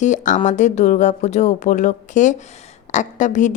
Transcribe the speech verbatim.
আমাদের দুর্গাপুজো উপলক্ষে একটা ভিডিও